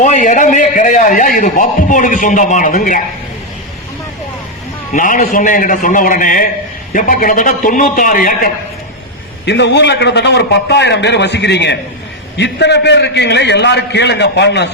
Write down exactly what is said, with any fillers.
இடமே கிடையாதுயா, இது வக்ஃப் போர்டுக்கு சொந்தமானதுங்கிற. நானும் சொன்னேன், என்கிட்ட சொன்ன உடனே எப்ப கிட்டத்தட்ட தொண்ணூத்தி ஆறு ஏக்கர் இந்த ஊர்ல கிட்டத்தட்ட ஒரு பத்தாயிரம் பேர் வசிக்கிறீங்க, இத்தனை பேர் இருக்கீங்களே, எல்லாரும் கேளுங்கப்பான்னு